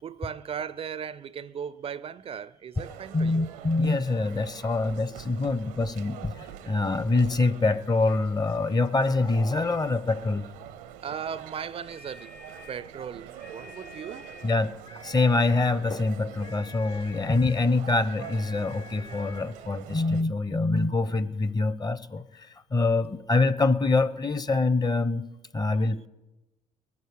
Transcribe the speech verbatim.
put one car there and we can go buy one car. Is that fine for you? Yes, uh, that's all. That's good because uh, we'll save petrol. Uh, your car is a diesel or a petrol? Uh, my one is a petrol. What about you? Yeah, same. I have the same petrol car, so yeah, any any car is uh, okay for uh, for this trip. So yeah, we'll go with with your car. So uh, I will come to your place and um, I will